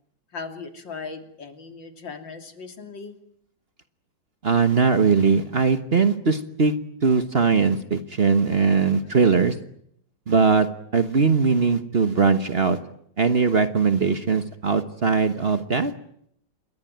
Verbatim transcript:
Have you tried any new genres recently? Uh, not really. I tend to stick to science fiction and thrillers, but I've been meaning to branch out. Any recommendations outside of that?